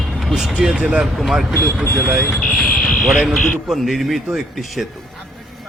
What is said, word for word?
কুষ্টিয়া জেলার কুমারখালী উপজেলায় গড়াই নদীর উপর নির্মিত একটি সেতু।